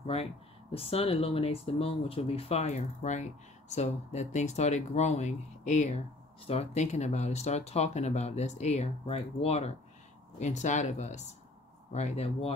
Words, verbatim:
right? The sun illuminates the moon, which will be fire, right? So that thing started growing, air. Start thinking about it. Start talking about it. That's air, right? Water inside of us, right? That water.